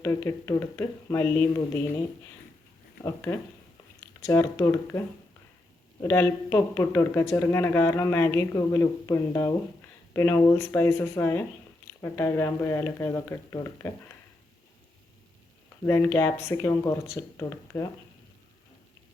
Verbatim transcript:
ഒക്കെ ഇട്ട് കൊടുത്ത് മല്ലിയും പുതിനയും ഒക്കെ ചേർത്ത് കൊടുക്കുക. ഒരല്പം ഉപ്പിട്ട് കൊടുക്കുക ചെറുങ്ങനെ, കാരണം മാഗി ക്യൂബിൽ ഉപ്പ് ഉണ്ടാവും. പിന്നെ ഓൾ സ്പൈസസ് ആയ പട്ട, ഗ്രാമ്പ്, ഏലക്ക ഇതൊക്കെ ഇട്ട് കൊടുക്കുക. ദെൻ ക്യാപ്സിക്കം കുറച്ചിട്ട് കൊടുക്കുക.